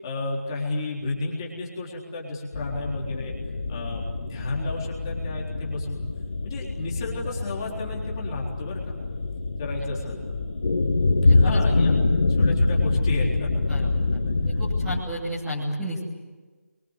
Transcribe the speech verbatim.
अ, काही breathing techniques करू शकतात, जसे प्राणायाम वगैरे, अ, ध्यान लावू शकतात त्या तिथे बसून. म्हणजे निसर्गाचा सहवास त्यांना तिथे पण लाभतो बरं का, करायचं असेल तर. म्हणजे खरंच हां, या म्हणजे छोट्या-छोट्या गोष्टी आहेत. बरोबर, बरोबर. म्हणजे खूप छान पद्धतीने सांगितलं की निस